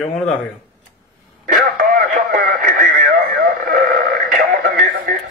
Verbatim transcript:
Jongen, dag joh. Ja, dat is ook weer wat gezien, ja. Ik kan het een beetje.